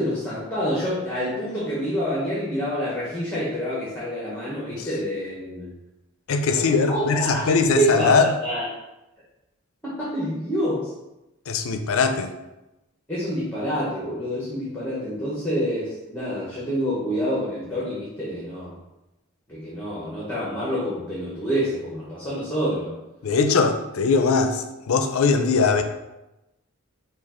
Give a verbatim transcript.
Lo zarpado. Yo al punto que me iba a bañar y miraba la rejilla y esperaba que salga la mano, ¿viste? De, Es que sí, ver, ver esas pelis a esa edad ¡ay, Dios! es un disparate. Es un disparate, boludo, es un disparate. Entonces, nada, yo tengo cuidado con el Tony, ¿viste? De no, de que no, no trambarlo con pelotudeces, como nos pasó a nosotros. De hecho, te digo más, vos hoy en día ves